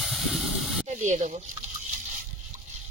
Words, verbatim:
দিয়ে দেবো।